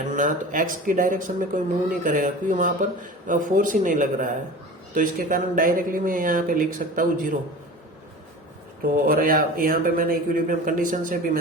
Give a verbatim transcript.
ना, तो एक्स की डायरेक्शन में कोई मूव नहीं करेगा क्योंकि वहाँ पर फोर्स ही नहीं लग रहा है। तो इसके कारण डायरेक्टली मैं यहाँ पे लिख सकता हूँ जीरो। तो और यहाँ यहाँ पे मैंने इक्विलिब्रियम कंडीशन से भी